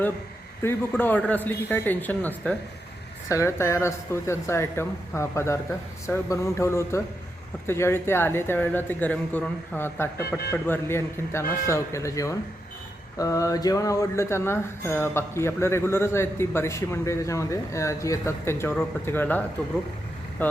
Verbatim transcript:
Pre booked order असली की काही टेन्शन नसतं, सगळं तयार असतो त्यांचा आयटम हा पदार्थ सगळं बनवून ठेवलं होतं. फक्त ज्यावेळी ते आले त्यावेळेला ते गरम करून ताटं पटपट भरली, आणखीन त्यांना सर्व केलं जेवण. जेवण आवडलं त्यांना. बाकी आपलं रेग्युलरच आहेत ती बरीचशी मंडळी त्याच्यामध्ये जी येतात त्यांच्याबरोबर प्रत्येक वेळेला तो ग्रुप